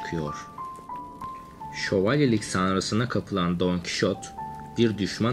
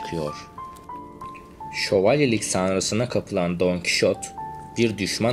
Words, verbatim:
Şövalyelik sanrısına kapılan Don Kişot bir düşman